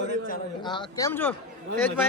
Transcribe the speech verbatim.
કેમ છો તેજભાઈ?